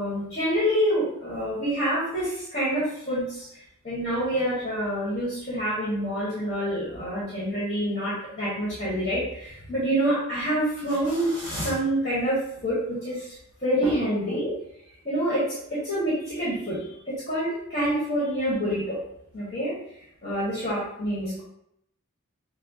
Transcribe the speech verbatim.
Um, generally, uh, we have this kind of foods like now we are uh, used to have in malls and all. Uh, generally, not that much healthy, right? But you know, I have found some kind of food which is very healthy. You know, it's it's a Mexican food. It's called California burrito. Okay, uh, the shop name is